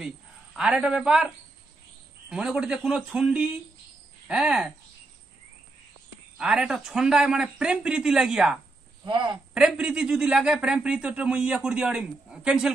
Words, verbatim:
আর একটা ব্যাপার মনে করি যে কোনো ছন্ডি হ্যাঁ আর একটা ছন্ডায় মানে প্রেম প্রীতি লাগিয়া হ্যাঁ প্রেম প্রীতি যদি লাগে প্রেম প্রীতি তো ইয়া করে দিয়া ক্যান্সেল